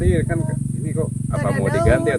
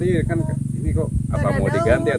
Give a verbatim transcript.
Ini kan ini kok apa mau diganti?